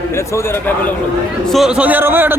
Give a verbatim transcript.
Saudi আরবে Saudi আরবে